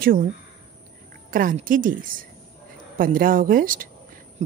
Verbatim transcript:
जून क्रांती दीस, पंदरा ऑगस्ट